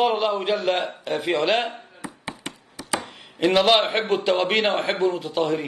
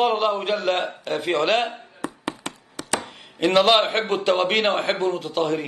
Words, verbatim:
قال الله جل في علاه إن الله يحب التوابين ويحب المتطهرين.